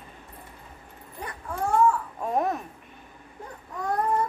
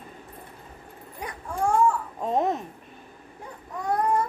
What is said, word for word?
Nó ôm. Ôm. Nó ôm.